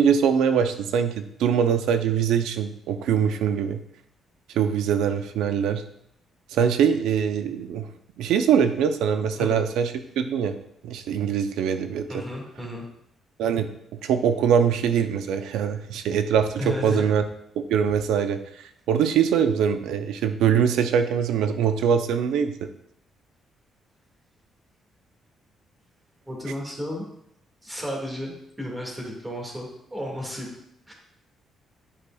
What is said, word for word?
Gecesi olmaya başladı. Sanki durmadan sadece vize için okuyormuşum gibi. Şey o vizeler, finaller. Sen şey, e, bir şey soracaktım ya sana. Hı hı. Mesela sen şey yapıyordun ya, işte İngiliz dili ve Hı edebiyatı. hı. Hı hı. Yani çok okunan bir şey değil mesela. Yani şey, etrafta çok fazla mühendis okuyorum vesaire. Orada şeyi sorayım sana. E, işte bölümü seçerken mesela motivasyonun neydi? Motivasyon sadece üniversite diploması olmasıydı.